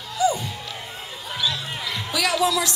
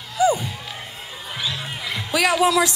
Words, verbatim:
We got one more